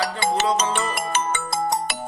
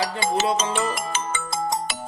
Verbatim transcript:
భూలోకంలో